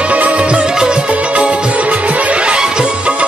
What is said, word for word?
(no speech)